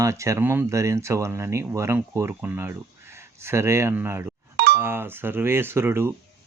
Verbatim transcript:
నా చర్మం ధరించవలనని వరం కోరుకున్నాడు. సరే అన్నాడు. ఆ సర్వేశ్వరుడు